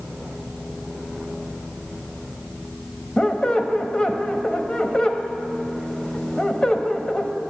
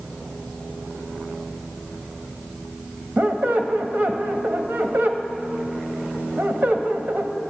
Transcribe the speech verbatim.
(no speech)